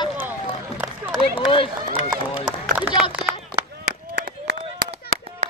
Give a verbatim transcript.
Good boys. Good boys. Good job, Jeff.